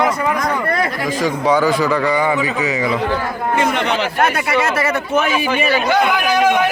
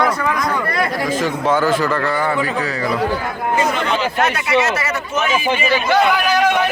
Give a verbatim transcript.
দর্শক বারোশো টাকা বিক্রি হয়ে গেল।